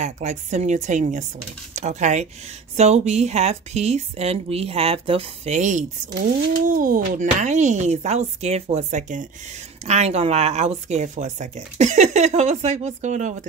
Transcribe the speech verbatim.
like simultaneously. Okay, so we have peace and we have the fates. Ooh, nice. I was scared for a second. I ain't gonna lie, I was scared for a second. I was like, what's going on with this?